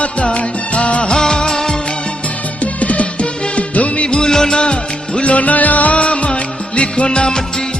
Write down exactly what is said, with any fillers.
আহা তুমি ভুলো না ভুলো না আমায়, লিখো নামটি